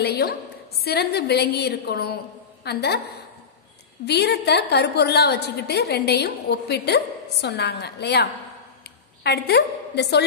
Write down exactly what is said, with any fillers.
சிறந்து விளங்கி இருக்கணும். அந்த வீரத்தை கருப்பொருளா வச்சுக்கிட்டு ரெண்டையும் ஒப்பிட்டு சொன்னாங்க இல்லையா. அடுத்து இந்த சொல்